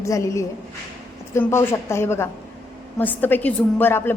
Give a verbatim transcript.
झालेली आहे. आता तुम्ही पाहू शकता, हे बघा मस्तपैकी झुंबर आपलं